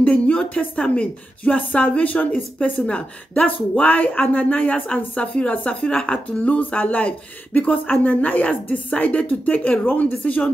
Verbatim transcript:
In the New Testament, your salvation is personal. That's why Ananias and Sapphira, Sapphira had to lose her life because Ananias decided to take a wrong decision